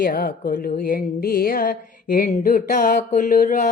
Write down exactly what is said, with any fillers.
ఆకులు ఎండియ ఎండుటాకులు రా